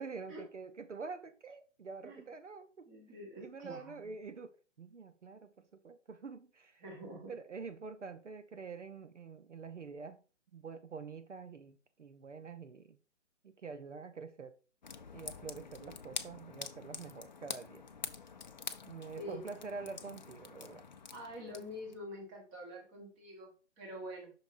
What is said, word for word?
Me dijeron que que que tú vas a hacer, ¿qué? Ya va, repite de nuevo, dímelo de nuevo, y y tú, niña, claro, por supuesto. Pero es importante creer en en en las ideas bue bonitas y y buenas y y que ayudan a crecer y a florecer las cosas y hacerlas mejor cada día. Me fue un Sí. placer hablar contigo, de verdad. Ay, lo mismo, me encantó hablar contigo, pero bueno,